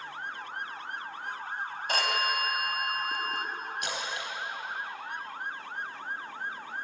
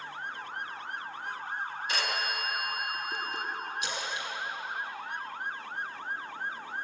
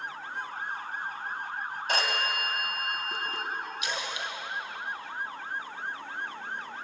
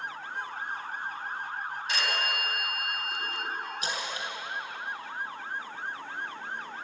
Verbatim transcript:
(no speech)